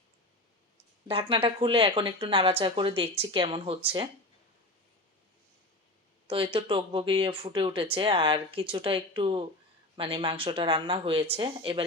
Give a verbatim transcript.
ঢাকনাটা খুলে এখন একটু নাড়াচাড়া করে দেখছি কেমন হচ্ছে। তো এই তো টকবগিয়ে ফুটে উঠেছে আর কিছুটা একটু মানে মাংসটা রান্না হয়েছে। এবার